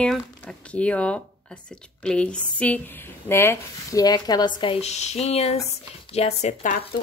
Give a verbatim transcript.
Aqui, ó, a Set Place, né? Que é aquelas caixinhas de acetato